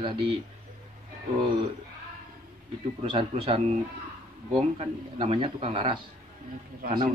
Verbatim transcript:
Tadi uh, itu perusahaan-perusahaan gong kan namanya tukang laras, karena